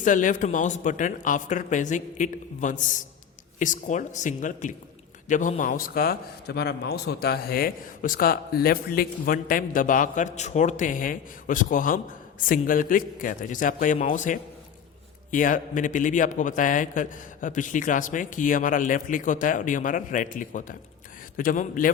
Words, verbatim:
the left mouse button after pressing it once is called single click. जब हम mouse का जब हमारा माउस होता है उसका लेफ्ट क्लिक वन टाइम दबाकर छोड़ते हैं उसको हम सिंगल क्लिक कहते हैं. जैसे आपका ये माउस है, ये मैंने पहले भी आपको बताया है पिछली क्लास में कि ये हमारा लेफ्ट क्लिक होता है और ये हमारा राइट क्लिक होता है. तो जब हम लेफ्ट